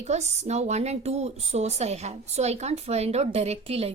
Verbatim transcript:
because now one and two source I have, so I can't find out directly like